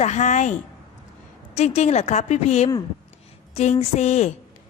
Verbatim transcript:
จะให้จริงๆเหรอครับพี่พิมพ์จริงสิ